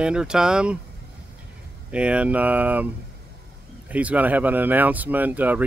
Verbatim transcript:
Standard Time, and um, he's going to have an announcement uh,